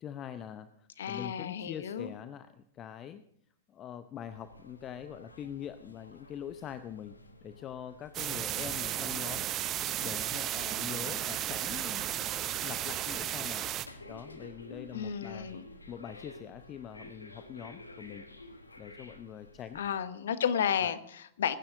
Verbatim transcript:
Thứ hai là mình À, cũng chia hiểu. sẻ lại cái, ờ, bài học, những cái, gọi là, kinh nghiệm và những cái lỗi sai của mình để cho các cái người em ở trong nhóm để họ nhớ và tránh lặp lại những lỗi sai này. Đó, mình đây là một Ừm, bài rồi. một bài chia sẻ khi mà mình họp nhóm của mình để cho mọi người tránh Ờ, nói chung là lại. bạn